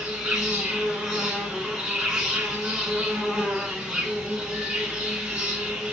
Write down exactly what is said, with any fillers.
(no speech)